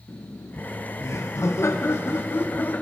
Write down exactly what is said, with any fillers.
(no speech)